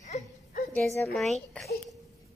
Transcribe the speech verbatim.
There's a mic.